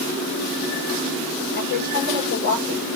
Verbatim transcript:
After ten minutes of walking,